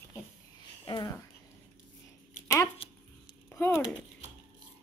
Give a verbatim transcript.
uh, apple